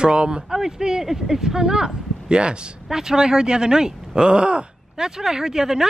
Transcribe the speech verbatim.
from... Oh, it's, been, it's, it's hung up. Yes. That's what I heard the other night. Ugh. That's what I heard the other night.